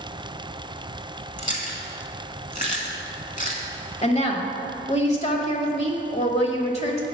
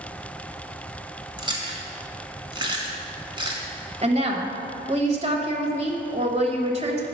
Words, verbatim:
And now, will you stop here with me, or will you return to